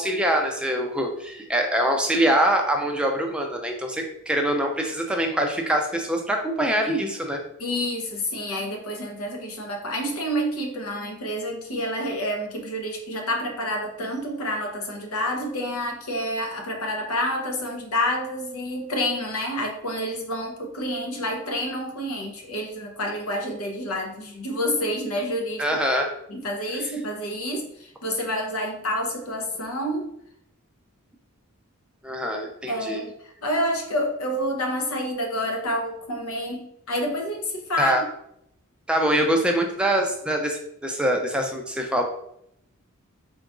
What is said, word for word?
auxiliar, né? Você, é, é auxiliar a mão de obra humana, né? Então você, querendo ou não, precisa também qualificar as pessoas para acompanhar isso, né? Isso, sim. Aí depois entra essa questão da... A gente tem uma equipe lá na empresa que ela é uma equipe jurídica que já está preparada tanto para anotação de dados, e tem a que é a preparada para anotação de dados e treino, né? Aí quando eles vão pro cliente lá e treinam o cliente, eles, com a linguagem deles lá, de, de vocês, né, jurídica, uhum. em fazer isso, em fazer isso, você vai usar em tal situação. Aham, uhum, entendi. É, eu acho que eu, eu vou dar uma saída agora, tá? Vou comer. Aí depois a gente se fala. Tá, tá bom, e eu gostei muito das, da, desse, dessa, desse assunto que você falou.